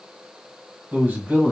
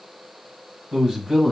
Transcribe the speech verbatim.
Those villains